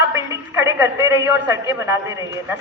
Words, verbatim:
आप बिल्डिंग्स खड़े करते रहिए और सड़कें बनाते रहिए।